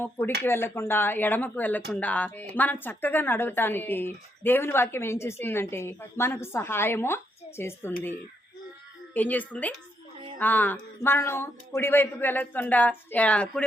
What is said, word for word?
కుడికి వెళ్లకుండా ఎడమకు వెళ్లకుండా మనం చక్కగా నడవటానికి దేవుని వాక్యం ఏం చేస్తుందంటే మనకు సహాయము చేస్తుంది. ఏం చేస్తుంది? మనం కుడివైపుకి వెళ్ళకుండా కుడి